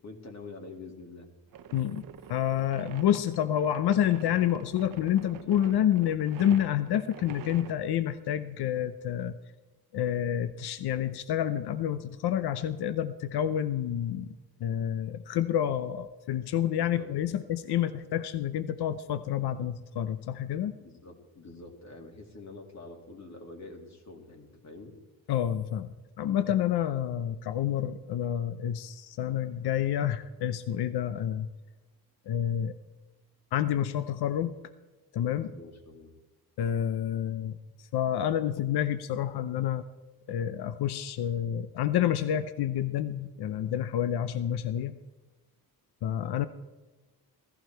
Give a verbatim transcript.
وانت ناوي على ايه باذن الله؟ مم. آه بص، طب هو عامة انت يعني مقصودك من اللي انت بتقوله ده ان من ضمن اهدافك انك انت ايه محتاج آه، ت- آه، تش يعني تشتغل من قبل ما تتخرج عشان تقدر تكون آه، خبرة في الشغل يعني كويسة، بحيث ايه ما تحتاجش انك انت تقعد فترة بعد ما تتخرج، صح كده؟ بالظبط بالظبط، يعني بحس ان انا اطلع على طول ابقى جاهز للشغل، يعني انت فاهمني. اه انا فاهم. عامة انا كعمر انا السنة الجاية اسمه ايه ده آه، آه، عندي مشروع تخرج. بسم تمام. الله ما شاء الله. آه، فأنا اللي في دماغي بصراحة إن أنا آه، أخش آه، عندنا مشاريع كتير جدا، يعني عندنا حوالي عشر مشاريع. فأنا